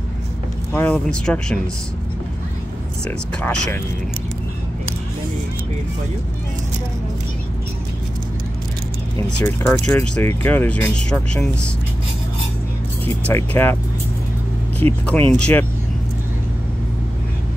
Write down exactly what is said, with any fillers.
File of instructions. It says caution. Okay, let me read for you. Insert cartridge. There you go. There's your instructions. Keep tight cap. Keep clean chip.